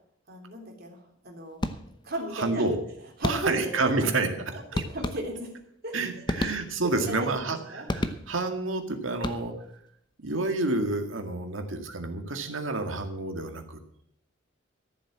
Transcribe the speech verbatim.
あ、なんだっけ、あのあの、缶みたいな。飯盒。はい、缶みたいな。缶みたいなやつ。そうですね。まあ、は飯盒というか、あの、いわゆる、あの、なんていうんですかね、昔ながらの飯盒ではなく